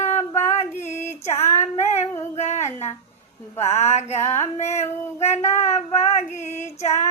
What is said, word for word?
बागीचा में उगना, बागा में उगना, बागीचा